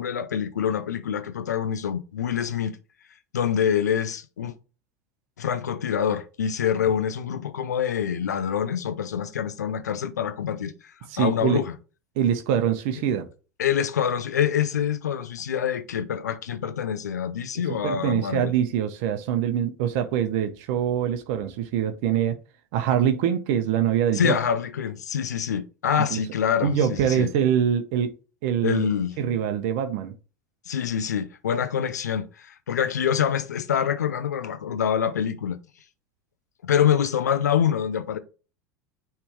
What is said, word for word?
de la película, una película que protagonizó Will Smith, donde él es un francotirador y se reúne, es un grupo como de ladrones o personas que han estado en la cárcel para combatir sí, a una el, bruja. El Escuadrón Suicida. El Escuadrón, ese Escuadrón Suicida, ¿de qué, a quién pertenece? ¿A D C o a Pertenece Marvel? a D C, o sea, son del mismo, o sea, pues de hecho el Escuadrón Suicida tiene a Harley Quinn, que es la novia de Sí, Joker. a Harley Quinn, sí, sí, sí. Ah, sí, Entonces, claro, y sí, sí, Joker es sí. el, el, el, el El, rival de Batman. sí, sí, sí, buena conexión. Porque aquí, o sea, me est- estaba recordando, pero no me acordaba la película. Pero me gustó más la uno donde aparece